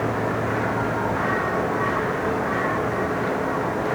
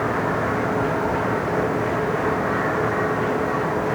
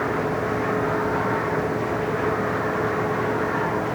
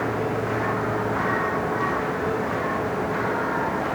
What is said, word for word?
(no speech)